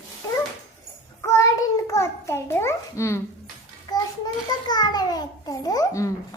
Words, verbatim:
కోడిని కొత్తాడు, కోసినాక కాడ వేస్తాడు,